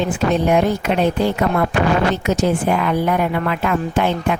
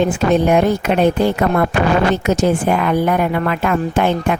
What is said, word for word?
ఫ్రెండ్స్కి వెళ్ళారు. ఇక్కడైతే ఇక మా పూర్వీక్ చేసే అల్లరి అన్నమాట. అంతా ఇంత